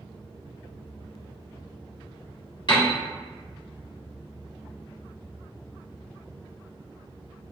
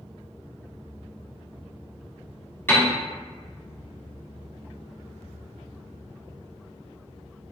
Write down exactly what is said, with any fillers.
(no speech)